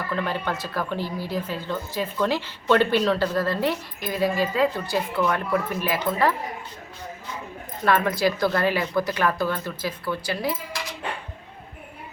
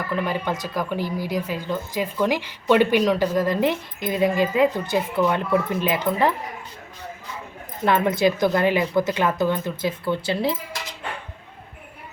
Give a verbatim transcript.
కాకుండా మరి పలుచగా కాకుండా ఈ మీడియం సైజులో చేసుకొని పొడిపిండి ఉంటుంది కదండి, ఈ విధంగా అయితే తుడిచేసుకోవాలి. పొడిపిండి లేకుండా నార్మల్ చేతితో కానీ లేకపోతే క్లాత్తో కానీ తుడిచేసుకోవచ్చండి.